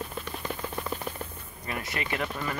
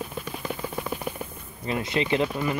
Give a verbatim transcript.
I'm going to shake it up a minute.